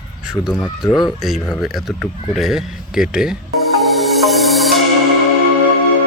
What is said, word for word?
শুধুমাত্র এইভাবে এতটুক করে কেটে